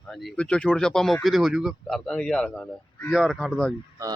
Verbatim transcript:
ਹਾਂਜੀ ਵਿੱਚੋਂ ਛੋਟ ਛਾਪਾ ਮੌਕੇ ਤੇ ਹੋ ਜਾਊਗਾ। ਕਰ ਦਾਂਗੇ ਹਜ਼ਾਰ ਖੰਡ ਹਜ਼ਾਰ ਖੰਡ ਦਾ ਜੀ।